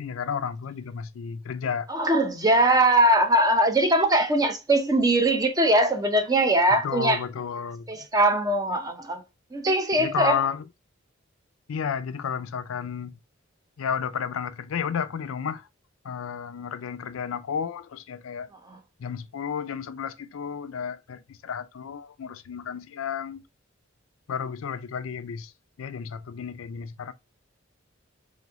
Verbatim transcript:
ya karena orang tua juga masih kerja. Oh kerja, jadi kamu kayak punya space sendiri gitu ya sebenarnya ya, betul, punya betul. Space kamu. Penting sih jadi itu. Kalau, iya, jadi kalau misalkan ya udah pada berangkat kerja ya udah aku di rumah uh, ngerjain kerjaan aku, terus ya kayak uh-uh. jam sepuluh, jam sebelas gitu udah istirahat dulu, ngurusin makan siang, baru bisa lanjut lagi habis ya jam satu gini kayak gini sekarang.